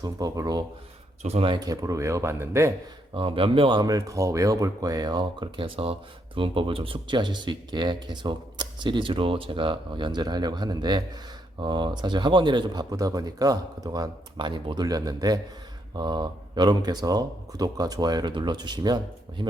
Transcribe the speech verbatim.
문법으로 조선아의 계보를 외워봤는데 어, 몇 명함을 더 외워볼 거예요. 그렇게 해서 두 문법을 좀 숙지하실 수 있게 계속 시리즈로 제가 어, 연재를 하려고 하는데 어, 사실 학원 일에 좀 바쁘다 보니까 그동안 많이 못 올렸는데 어, 여러분께서 구독과 좋아요를 눌러주시면 힘을